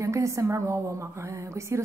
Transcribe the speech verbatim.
anche se sembra nuovo, ma eh, questi